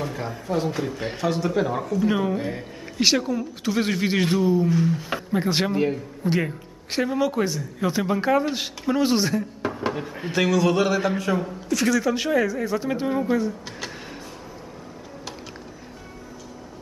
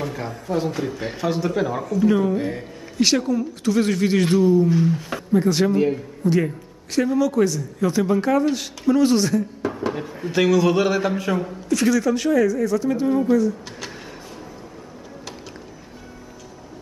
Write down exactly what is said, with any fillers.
Faz um tripé. Faz um tripé, não. Um não. Tripé. Isto é como... Tu vês os vídeos do... Como é que ele se chama? Diego. O Diego. Isto é a mesma coisa. Ele tem bancadas, mas não as usa. Tem um elevador a deitar no chão. Tu ficas deitado no chão, é exatamente a mesma coisa.